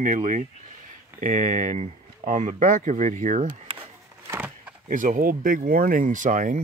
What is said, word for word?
Italy, and on the back of it here is a whole big warning sign